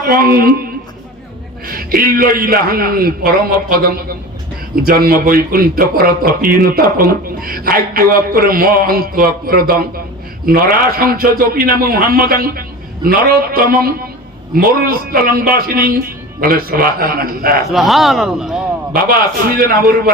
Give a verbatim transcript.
পরম পদম জন্ম বৈকুণ্ঠ পরতপীন তপং আজ্ঞ অক্ষর ম অন্ত অক্ষর দম নরাশংস জপি নাম মুহাম্মদং নরোত্তমম মরুস্থলং বাসিনী বলে সুবহানাল্লাহ সুবহানাল্লাহ। বাবা তুমি যেন আমার